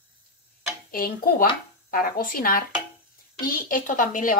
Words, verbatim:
en Cuba para cocinar, y esto también le va